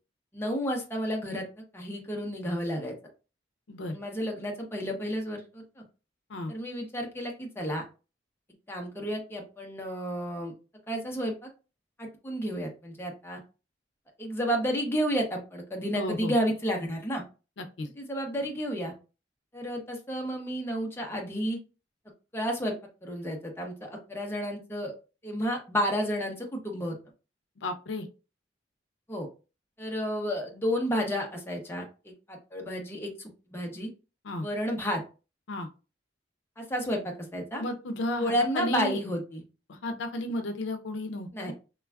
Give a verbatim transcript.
नऊ वाजता मला घरातनं काही करून निघावं लागायचं. बरं. माझं लग्नाचं पहिलं-पहिलंच वर्ष होतं. हां. तर मी विचार केला, की चला एक काम करूया, की आपण अ, सकाळचा स्वयंपाक आटपून घेऊयात. म्हणजे आता एक जबाबदारी घेऊयात आपण. कधी ना हो, कधी हो. घ्यावीच लागणार ना. तर नक्कीच. ती जबाबदारी घेऊया. तर अ, तसं मग मी नऊच्या आधी सगळा स्वयंपाक करून जायचा. तर आमचं अकरा जणांचं तेव्हा बारा जणांचं कुटुंब होतं. बापरे! हो. तर अ, दोन भाज्या असायच्या. एक पातळ भाजी, एक सुकी भाजी, हां, वरण-भात हां. असा स्वयंपाक असायचा. मग तुझ्या पोळ्यांना हाताखाली बाई होती. हाताखाली मदतीला कोणी नाही. नव्हतं?